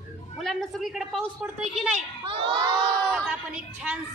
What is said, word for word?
मुलांना सगळीकडे पाऊस पडतोय की नाही? आता आपण एक छान